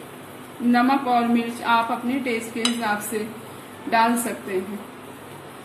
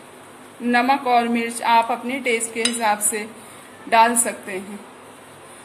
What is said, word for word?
नमक और मिर्च आप अपने टेस्ट के हिसाब से डाल सकते हैं।